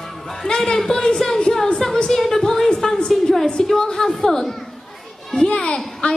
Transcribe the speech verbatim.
Now then, boys and girls, that was the end of Polly's fancy dress. Did you all have fun? Yeah. I